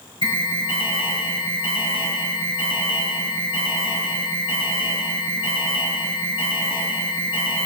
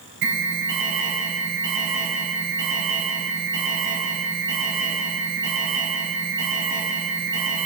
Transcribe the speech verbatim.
(no speech)